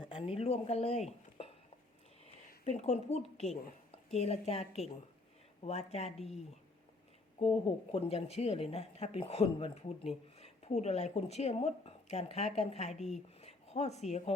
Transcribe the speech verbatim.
อันนี้รวมกันเลยเป็นคนพูดเก่งเจรจาเก่งวาจาดีโกหกคนยังเชื่อเลยนะถ้าเป็นคนวันพุธนี่พูดอะไรคนเชื่อหมดการค้าการขายดีข้อเสียของ